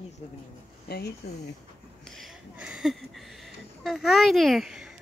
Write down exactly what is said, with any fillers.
He's living in it. Yeah, he's living in it. Hi there.